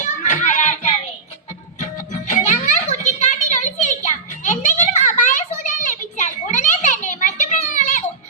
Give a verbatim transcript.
മഹാരാജാവേ, ഞങ്ങൾ കുറ്റിക്കാട്ടിൽ ഒളിച്ചിരിക്കാം. എന്തെങ്കിലും അപായ സൂചന ലഭിച്ചാൽ ഉടനെ തന്നെ മറ്റു മൃഗങ്ങളെ